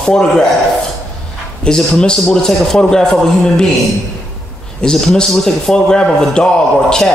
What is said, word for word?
Photograph. Is it permissible to take a photograph of a human being? Is it permissible to take a photograph of a dog or a cat?